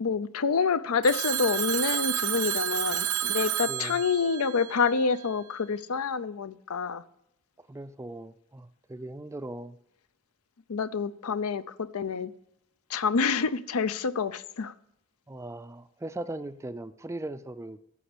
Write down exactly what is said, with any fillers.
뭐 도움을 받을 수도 없는 부분이잖아. 내가 그치. 창의력을 발휘해서 글을 써야 하는 거니까. 그래서 아, 되게 힘들어. 나도 밤에 그것 때문에 잠을 잘 수가 없어. 와, 회사 다닐 때는 프리랜서를